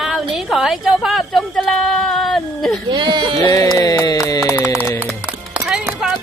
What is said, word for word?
วันนี้ขอให้เจ้าภาพจงเจริญเย้